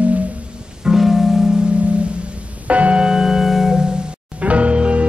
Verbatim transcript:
(no speech)